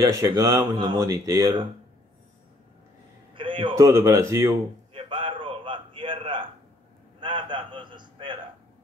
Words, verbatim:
Já chegamos no mundo inteiro, em todo o Brasil.